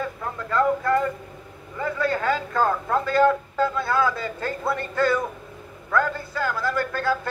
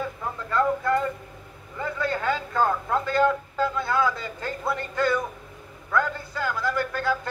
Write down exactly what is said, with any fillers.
From the Gold Coast, Leslie Hancock. From the out battling hard there, T twenty-two, Bradley Salmon. Then we pick up